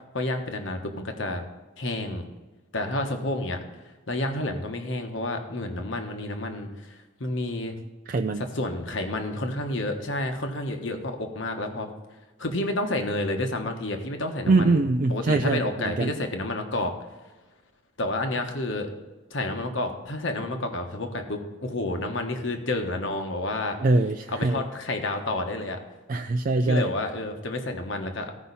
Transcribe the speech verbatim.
พอย่างเป็นนานๆปุ๊บมันก็จะแห้งแต่ถ้าสะโพกเนี้ยเราย่างเท่าไหร่มันก็ไม่แห้งเพราะว่าเหมือนน้ำมันวันนี้น้ำมันมันมีไขมันสัดส่วนไขมันค่อนข้างเยอะใช่ค่อนข้างเยอะเยอะก็อกมากแล้วพอคือพี่ไม่ต้องใส่เนยเลยด้วยซ้ำบางทีอะพี่ไม่ต้องใส่น้ำมันปกติถ้าเป็นอกไก่พี่จะใส่เป็นน้ำมันมะกอกแต่ว่าอันนี้คือใส่น้ำมันมะกอกถ้าใส่น้ำมันมะกอกกับสะโพกไก่ปุ๊บโอ้โหน้ำมันนี่คือเจิ่งละนองบอกว่าเอาไปทอดไข่ดาวต่อได้เลยอะใช่ใช่เลยว่าเออจะไม่ใส่น้ำมันแล้วก็